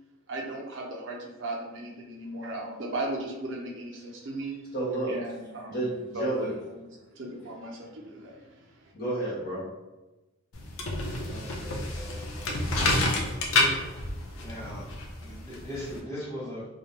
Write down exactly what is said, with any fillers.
I don't have the heart to fathom anything anymore. Um, the Bible just wouldn't make any sense to me, So look, and um, the so I Joey, took it upon myself to do that. go ahead, bro. Now, th- this this was a